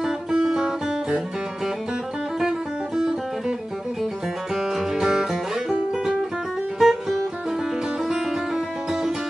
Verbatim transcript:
(no speech)